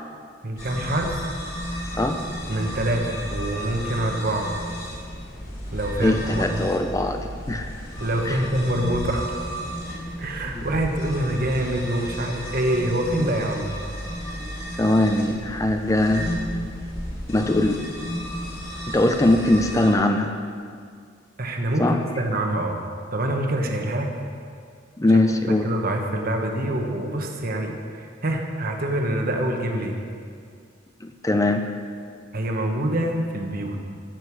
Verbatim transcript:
من كام حرف؟ اه من ثلاثة وممكن أربعة لو ايه ثلاثة وأربعة دي؟ لو كانت مربوطة واحد تقول أنا جامد ومش عارف ايه، هو فين بقى يا عمر؟ ثواني حاجة ما تقول، انت قلت ممكن نستغنى عنها. احنا ممكن صح؟ نستغنى عنها اه. طب أنا ممكن أشيلها لك عشان ماشي أنا كده قول. ضعيف في اللعبة دي، وبص يعني ها هعتبر إن ده أول جيم ليه. تمام. هي موجودة في البيوت